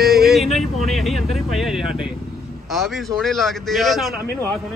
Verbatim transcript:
ਇਹਨਾਂ ਚ ਪਾਉਣੇ ਅਸੀਂ ਅੰਦਰ ਹੀ ਪਏ ਹਜੇ ਸਾਡੇ ਆ ਵੀ ਸੋਹਣੇ ਲੱਗਦੇ ਆ। ਮੇਰੇ ਹਿਸਾਬ ਨਾਲ ਮੈਨੂੰ ਆ ਸੋਹਣੇ